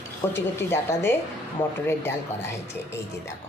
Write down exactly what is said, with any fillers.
কচি কচি ডাটা দিয়ে মটরের ডাল করা হয়েছে। এই যে দেখো,